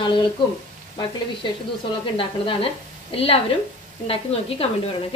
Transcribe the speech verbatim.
ആളുകൾക്കും ബാക്കിയുള്ള വിശേഷ ദിവസങ്ങളൊക്കെ ഉണ്ടാക്കുന്നതാണ്. എല്ലാവരും ഉണ്ടാക്കി നോക്കി കമന്റ് പറയണം.